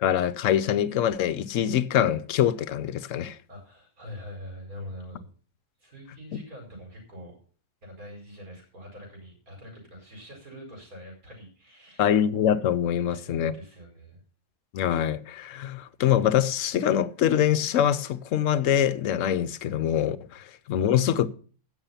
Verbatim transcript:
から会社に行くまでいちじかん強って感じですかね。あ、はいはいはいはい。なるほどなるほど。通勤時間とかも結構、なんか大事じゃないですか。こう働くに、働くっていうか出社するとしたらやっぱり大事だと思いますね。ですよね。はい。あとまあ私が乗ってる電車はそこまでではないんですけども、やっぱものすごく